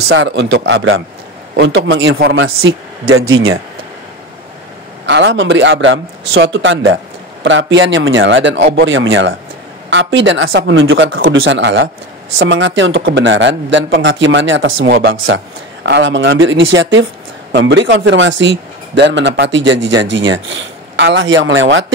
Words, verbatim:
besar untuk Abram untuk menginformasi janjinya. Allah memberi Abram suatu tanda, perapian yang menyala dan obor yang menyala. Api dan asap menunjukkan kekudusan Allah, semangatnya untuk kebenaran dan penghakimannya atas semua bangsa. Allah mengambil inisiatif, memberi konfirmasi, dan menepati janji-janjinya. Allah yang melewati